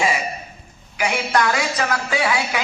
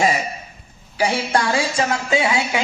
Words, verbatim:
है, कहीं तारे चमकते हैं, कहीं